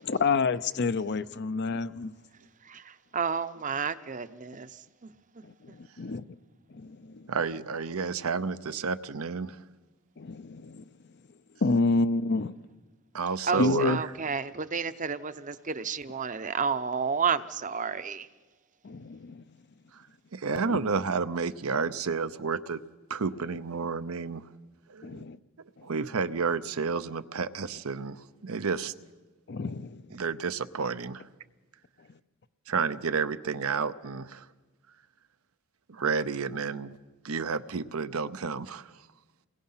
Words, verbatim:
I stayed away from that. Oh my goodness. Are you are you guys having it this afternoon? Mm. Also, oh, so, uh, okay. Ladina said it wasn't as good as she wanted it. Oh, I'm sorry. Yeah, I don't know how to make yard sales worth the poop anymore. I mean, we've had yard sales in the past, and they just they're disappointing. Trying to get everything out and ready, and then you have people that don't come.